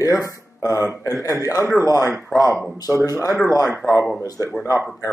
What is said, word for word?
If, um, and, and the underlying problem, so there's an underlying problem is that we're not preparing